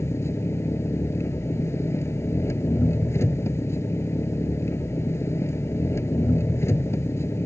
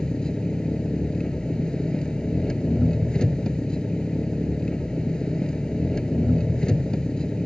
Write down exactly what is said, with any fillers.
(no speech)